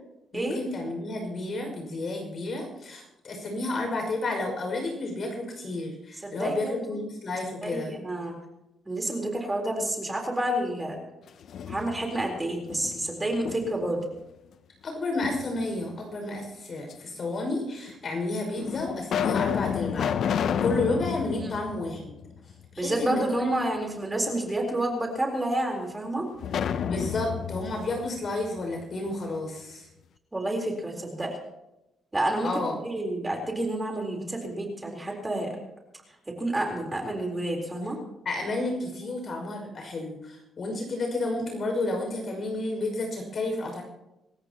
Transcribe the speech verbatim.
ممكن ايه؟ تعمليها كبيرة، بتزياية كبيرة، وتقسميها أربع أرباع لو أولادك مش بياكلوا كتير، اللي هو تصدقي بياكلوا اتنين سلايس تصدقي وكده. انا انا لسه مدركه الحوار ده، بس مش عارفه بقى ال- هعمل حجم قد ايه، بس صدقني فكره برضه. أكبر مقاس صينية وأكبر مقاس في الصواني، اعمليها بيتزا وقسميها أربع أرباع، كل ربع اعمليه بطعم واحد، بحيث بالذات برضه ان إن هما يعني في المدرسه مش بياكلوا وجبه كامله، يعني فاهمه. بالظبط هما بياكلوا سلايس ولا اتنين وخلاص. والله فكره تصدقي. لا انا ممكن اه والله اتجه ان انا اعمل البيتزا في البيت، يعني حتى هيكون امن امن للولاد، فاهمه. أأملك كتير وطعمها بيبقى حلو. وانتي كده كده ممكن برضو لو انتي هتعملي مين البيتزا تشكري في القطع